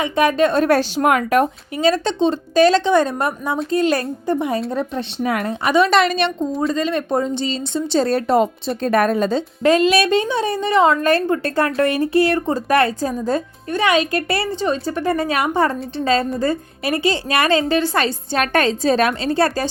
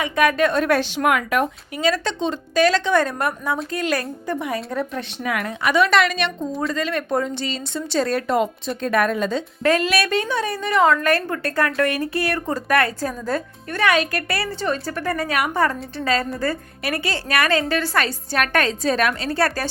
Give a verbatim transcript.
ആൾക്കാരുടെ ഒരു വിഷമമാണ് കേട്ടോ. ഇങ്ങനത്തെ കുർത്തയിലൊക്കെ വരുമ്പം നമുക്ക് ഈ ലെങ്ത്ത് ഭയങ്കര പ്രശ്നമാണ്. അതുകൊണ്ടാണ് ഞാൻ കൂടുതലും എപ്പോഴും ജീൻസും ചെറിയ ടോപ്സും ഒക്കെ ഇടാറുള്ളത്. ബെല്ലേബി എന്ന് പറയുന്ന ഒരു ഓൺലൈൻ ബുട്ടിക്കാണ് കേട്ടോ എനിക്ക് ഈ ഒരു കുർത്ത അയച്ചു തന്നത്. ഇവർ അയക്കട്ടെ എന്ന് ചോദിച്ചപ്പോൾ തന്നെ ഞാൻ പറഞ്ഞിട്ടുണ്ടായിരുന്നത് എനിക്ക് ഞാൻ എൻ്റെ ഒരു സൈസ് ചാർട്ട് അയച്ചു തരാം, എനിക്ക് അത്യാവശ്യം